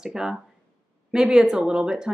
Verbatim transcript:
Maybe it's a little bit